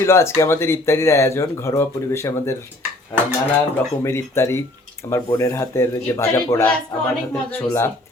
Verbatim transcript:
ছিল আজকে আমাদের ইফতারির আয়োজন, ঘরোয়া পরিবেশে আমাদের নানান রকমের ইফতারি। আমার বোনের হাতের যে ভাজা পোড়া, আমার হাতের ছোলা,